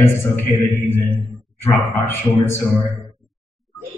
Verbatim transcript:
It's okay that he's in drop crotch shorts or